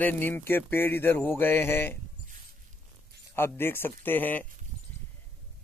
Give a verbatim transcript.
नीम के पेड़ इधर हो गए हैं, आप देख सकते हैं।